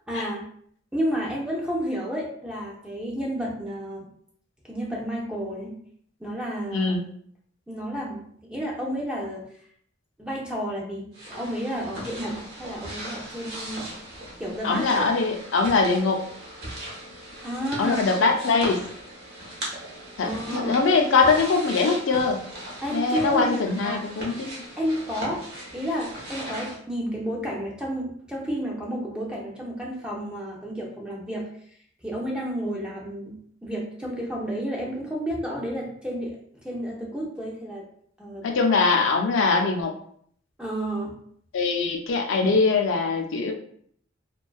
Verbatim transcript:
À, nhưng mà em vẫn không hiểu ấy là cái nhân vật ờ, cái nhân vật Michael ấy, nó là Ừ. nó là nghĩa là ông ấy là vai trò là gì? Ông ấy là ở địa ngục hay là ông ấy ở trên kiểu The Ổng Last là ở Place? địa ổng là địa ngục, ổng là À, The Bad Place. Thật, ờ, không biết em coi tới cái khúc mà giải thích chưa? em Nghe nó chưa. qua season hai tôi cũng biết. Em có, ý là em có nhìn cái bối cảnh ở trong trong phim này, có một cái bối cảnh ở trong một căn phòng mà giống kiểu phòng làm việc, thì ông ấy đang ngồi làm việc trong cái phòng đấy, nhưng mà em cũng không biết rõ đấy là trên địa trên uh, The Good Place hay là ờ, Nói chung là ổng là ở địa ngục, ờ, thì cái idea là kiểu